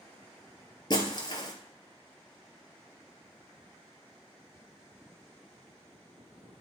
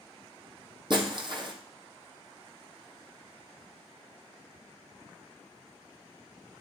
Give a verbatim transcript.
(no speech)